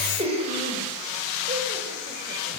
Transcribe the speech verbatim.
(no speech)